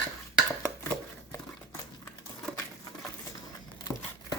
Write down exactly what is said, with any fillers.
(no speech)